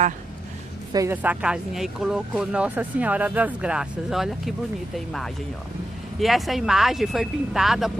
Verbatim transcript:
Fez essa casinha e colocou Nossa Senhora das Graças. Olha que bonita a imagem, ó. E essa imagem foi pintada